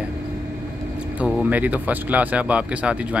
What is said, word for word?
तो मेरी तो फ़र्स्ट क्लास है, अब आपके साथ ही ज्वाइन